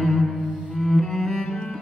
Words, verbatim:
(no speech)